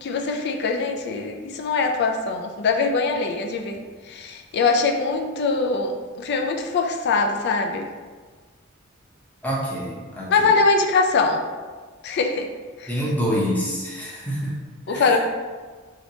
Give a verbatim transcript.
que você fica, gente, isso não é atuação, dá vergonha alheia de ver. Eu achei muito, o filme muito forçado, sabe? Ok, ok. Mas valeu a indicação. Tenho dois. O Faro